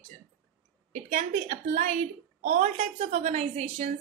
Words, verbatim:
It can be applied all types of organizations